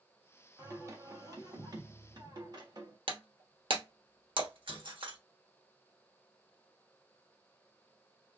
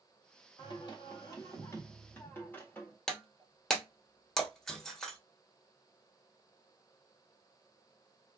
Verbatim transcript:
(no speech)